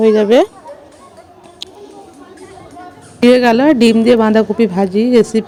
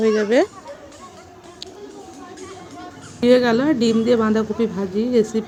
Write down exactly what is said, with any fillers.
হয়ে যাবে। হয়ে গেল ডিম দিয়ে বাঁধাকপি ভাজি রেসিপি।